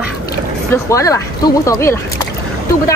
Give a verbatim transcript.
死活的吧，都无所谓了，都不搭。